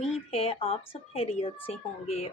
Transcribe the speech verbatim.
उम्मीद है आप सब खैरियत से होंगे